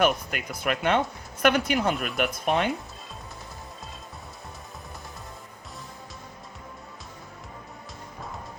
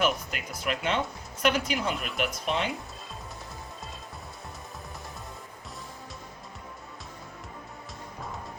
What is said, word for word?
health status right now. seventeen hundred, that's fine.